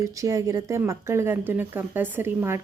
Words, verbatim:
ರುಚಿಯಾಗಿರುತ್ತೆ. ಮಕ್ಕಳಿಗಂತೂ ಕಂಪಲ್ಸರಿ ಮಾಡಿ